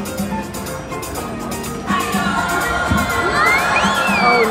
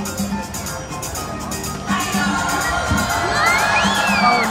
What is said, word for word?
(no speech)